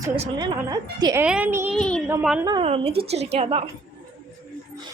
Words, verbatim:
சில சமயம் நான் தேனி இந்த மாதிரிலாம் மிதிச்சிருக்கேன். அதான்